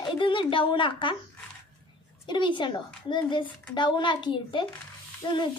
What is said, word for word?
ഇതൊന്ന് ഡൗൺ ആക്കാം. ഇത് വീശുണ്ടോ? ഇത് ജസ്റ്റ് ഡൗൺ ആക്കിയിട്ട് ഇതൊന്ന്